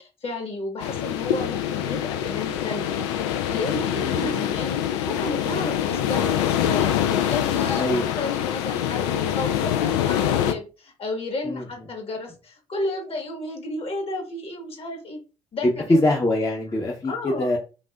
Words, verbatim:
فعلي، وباحس إن هو ممكن يبقى كمان سلبي، يا إما ممكن كمان أنا اللي باعرف أستخدم شوية، لمّا أيوه. أحتاج مثلًا حد يخبط على الباب أو يرن إمم، إمم. حتى الجرس، كله يبدأ يقوم يجري وإيه ده في إيه ومش عارف إيه، ده بيبقى في كمان زهوة يعني، بيبقى في آه. كده